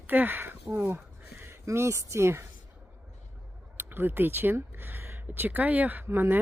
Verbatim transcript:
У місті Летичин чекає мене